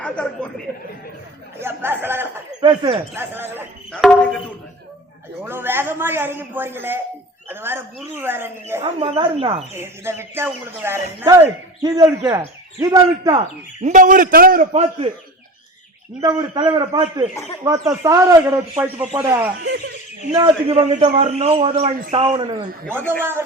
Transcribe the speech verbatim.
எவ்வளவு வேகமா இறங்கி போறீங்களே, அது வேற குரு வேற. நீங்க இதை விட்டா உங்களுக்கு வேற என்ன? இதை விட்டா இந்த ஊரு தலைவரை பார்த்து இந்த ஊரு தலைவரை பார்த்து மத்த சாரா கிடையாது போயிட்டு போட இன்னத்துக்கு இவங்கிட்ட வரணும், உத வாங்கி சாவணும்.